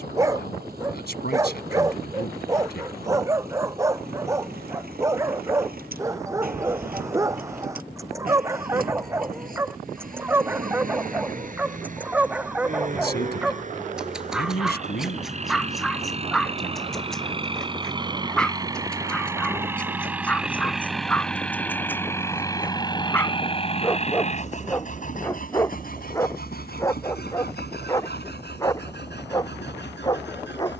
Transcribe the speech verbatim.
told her that sprites had come to the wood to take her home. Hey, Santa, why do you scream?